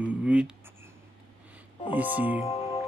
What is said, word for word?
with easy